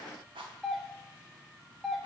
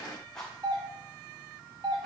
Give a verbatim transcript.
(no speech)